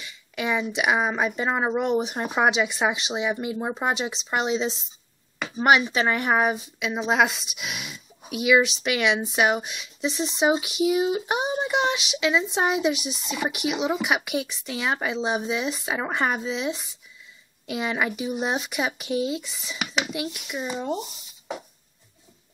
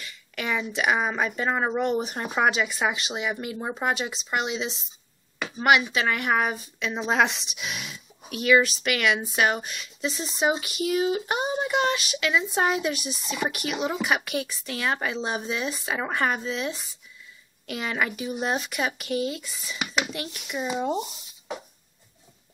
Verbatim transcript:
And um, I've been on a roll with my projects, actually. I've made more projects probably this month than I have in the last year span. So this is so cute. Oh my gosh. And inside there's this super cute little cupcake stamp. I love this. I don't have this. And I do love cupcakes. So thank you, girl.